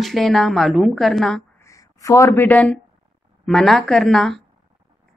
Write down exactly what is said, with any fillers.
लेना, मालूम करना। फॉरबिडन, मना करना।